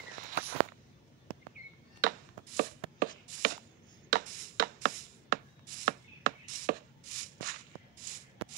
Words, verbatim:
(no speech)